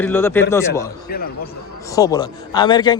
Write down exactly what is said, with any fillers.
Brilloda petnosi bor. Xo'p bo'ladi. Amerikan